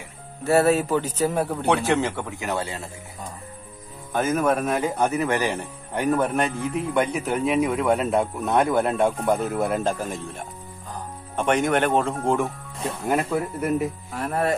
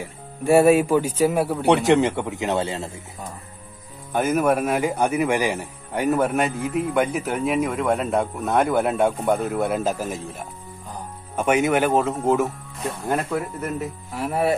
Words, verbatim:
ഈ പൊടിച്ചെമ്മയൊക്കെ പൊടിച്ചെമ്മയൊക്കെ പിടിക്കണ വലയാണത്. അതെന്ന് പറഞ്ഞാല് അതിന് വിലയാണ്. അതെന്ന് പറഞ്ഞാൽ ഇത് ഈ വലിയ തെളിഞ്ഞെണ്ണി ഒരു വല ഉണ്ടാക്കും, നാല് വല ഉണ്ടാക്കുമ്പോ അതൊരു വല ഉണ്ടാക്കാൻ കഴിയൂല. അപ്പൊ അതിന് വില കൂടും കൂടും അങ്ങനൊക്കെ ഒരു ഇതുണ്ട്. അങ്ങനെ